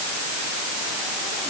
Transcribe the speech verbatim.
(no speech)